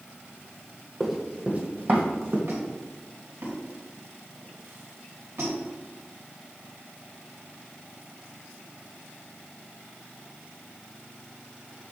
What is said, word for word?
(no speech)